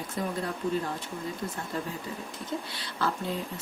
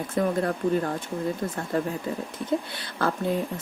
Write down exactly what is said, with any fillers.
Maximum अगर आप पूरी रात छोड़ दें तो ज़्यादा बेहतर है, ठीक है। आपने